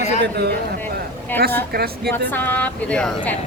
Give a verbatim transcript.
Kayak keras keras gitu. WhatsApp gitu ya, ya. Chat